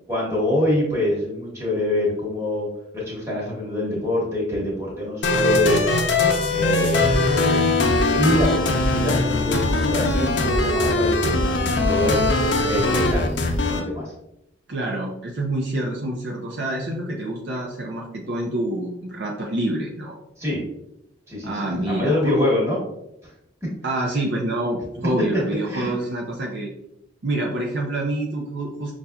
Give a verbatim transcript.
Cuando hoy, pues es muy chévere ver cómo los chicos están aprendiendo del deporte, que el deporte no solo es eh, ir a competir, sino que es una herramienta, un poco más allá de que poder eh, conectar con los demás. Claro, eso es muy cierto, eso es muy cierto. O sea, eso es lo que te gusta hacer más que todo en tus ratos libres, ¿no? Sí, sí, sí, Ah, sí. Además de mira, los por... videojuegos, ¿no? Ah, sí, pues no, obvio, los videojuegos es una cosa que... Mira, por ejemplo, a mí tú ju-